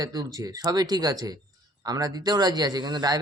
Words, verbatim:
তুলছে, সবই ঠিক আছে, আমরা দিতেও রাজি আছি, কিন্তু ড্রাইভার